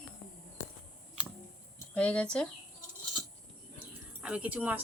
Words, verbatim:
হয়ে গেছে। আমি কিছু মশলা